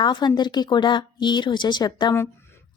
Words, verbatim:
Staff అందరికీ కూడా ఈరోజే చెప్తాము.